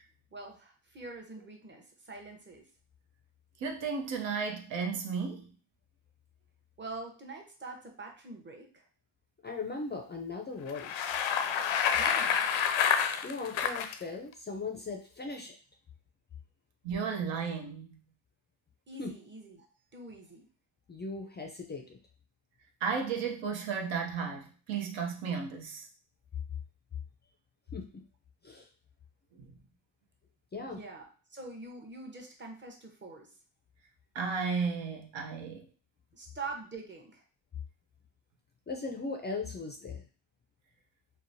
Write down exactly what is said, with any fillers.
Well, fear isn't weakness, silence is. You think tonight ends me? Well, tonight starts a pattern break. I remember another voice. You know, after I fell, someone said, finish it. You're lying. Easy, easy, too easy. You hesitated. I didn't push her that hard. Please trust me on this. Yeah. Yeah. So you you just confess to force. I I Stop digging. Listen, who else was there?